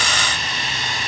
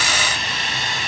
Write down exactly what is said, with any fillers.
(no speech)